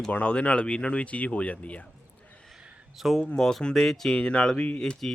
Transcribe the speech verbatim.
ਪਾਉਣਾ, ਉਹਦੇ ਨਾਲ ਵੀ ਇਹਨਾਂ ਨੂੰ ਇਹ ਚੀਜ਼ ਹੋ ਜਾਂਦੀ ਆ। ਸੋ ਮੌਸਮ ਦੇ ਚੇਂਜ ਨਾਲ ਵੀ ਇਹ ਚੀਜ਼